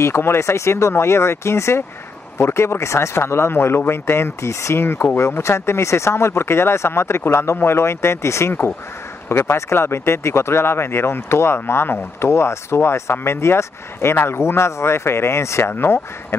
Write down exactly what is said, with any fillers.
Y como les está diciendo, no hay R quince. ¿Por qué? Porque están esperando las modelo veinte veinticinco, weón. Mucha gente me dice, Samuel, ¿por qué ya las están matriculando modelo veinte veinticinco? Lo que pasa es que las veinte veinticuatro ya las vendieron todas, mano. Todas, todas están vendidas en algunas referencias, ¿no?